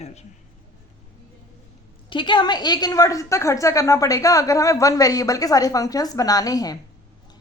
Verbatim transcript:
ठीक है, हमें एक इन्वर्टर जितना खर्चा करना पड़ेगा अगर हमें वन वेरिएबल के सारे फंक्शंस बनाने हैं।